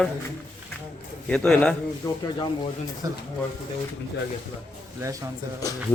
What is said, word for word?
येतोय ना डोक्यात जाम वजन आहे. वर कुठे उचलून घेतला.